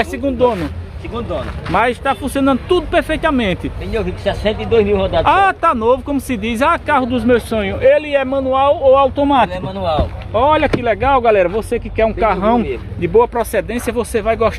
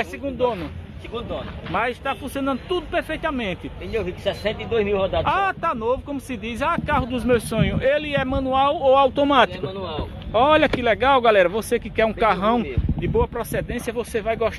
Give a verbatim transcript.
É segundo dono. Segundo dono. Mas está funcionando tudo perfeitamente. Pneu Vic, sessenta e dois mil rodados. Ah, tá novo, como se diz. Ah, carro dos meus sonhos. Ele é manual ou automático? Ele é manual. Olha que legal, galera. Você que quer um Pneu carrão de boa procedência, você vai gostar.